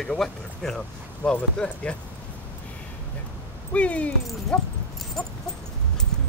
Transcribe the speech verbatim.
like a weapon, you know, more of a threat, yeah. yeah. Whee! Up, up, up.